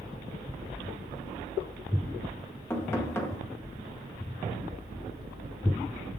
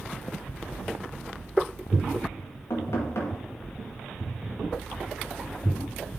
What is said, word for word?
(no speech)